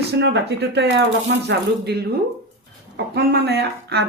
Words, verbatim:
বেচনৰ বাতিটোতে অলপমান জালুক দিলোঁ, অকণমান